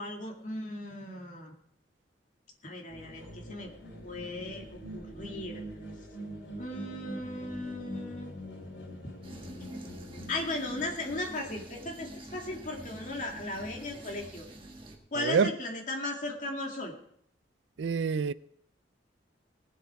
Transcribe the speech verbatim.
algo... Mmm, a ver, a ver, a ver, ¿qué se me puede ocurrir? Mmm, ay, bueno, una, una fácil. Esta es fácil porque uno la, la ve en el colegio. ¿Cuál es el planeta más cercano al Sol? Eh...